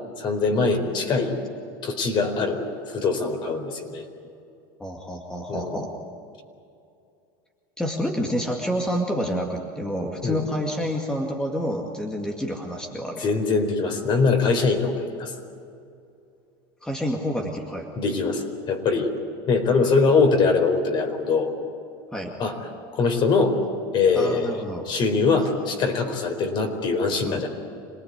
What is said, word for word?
さんぜんまんえんに近い土地がある不動産を買うんですよね。はあはあはあはあ。じゃあそれって別に社長さんとかじゃなくっても、普通のうん。会社員さんとかでも全然できる話ではある。全然できます。なんなら会社員の方ができます。会社員の方ができる。はい。できます。やっぱり、ね、例えばそれが大手であれば大手であるほど、はい。あ、この人の、えああ、なるほーど。収入はしっかり確保されてるなっていう安心感じゃない。